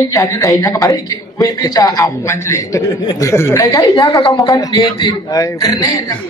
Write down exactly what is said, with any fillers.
Nya ni dai nya ka bariki we me cha a man le. Dai kai nya ka ka mo kan ni ti.